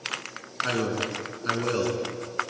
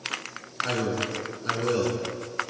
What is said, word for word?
I will. I will.